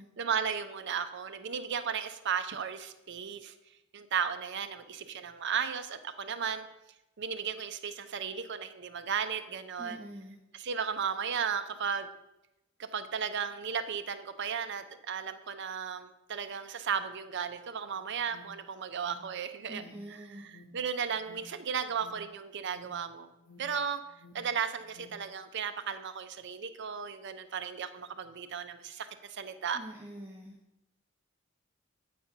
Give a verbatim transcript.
Lumalayo muna ako na binibigyan ko ng espasyo or space yung tao na 'yan na mag-isip siya ng maayos at ako naman binibigyan ko yung space ng sarili ko na hindi magalit, gano'n. Mm. Kasi baka mamaya kapag kapag talagang nilapitan ko pa 'yan at alam ko na talagang sasabog yung galit ko, baka mamaya kung ano pang magawa ko, eh. Kaya Mm. gano'n na lang, minsan ginagawa ko rin yung ginagawa mo. Pero kadalasan kasi talagang pinapakalma ko yung sarili ko, yung gano'n para hindi ako makapagbitaw ng masasakit na salita. Mm.